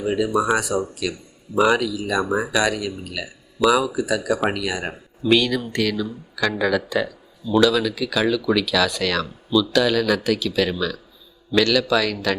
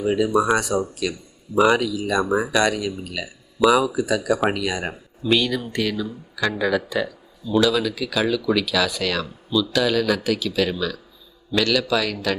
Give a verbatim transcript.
வீடு மகா சௌக்கியம். மாறி இல்லாம காரியம் இல்லை. மாவுக்கு தக்க பணியாரம். மீனும் தேனும் கண்டடத்த முடவனுக்கு கள்ளு குடிக்க ஆசையாம். முத்தால நத்தைக்கு பெருமை. மெல்லப்பாயின் தண்ணி